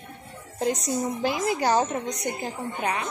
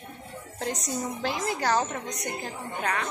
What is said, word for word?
Precinho bem legal para você que quer comprar.